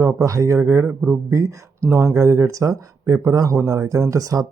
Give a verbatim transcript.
आपला higher grade group बी non ग्रॅज्युएटचा paper हा होणार आहे. त्यानंतर सात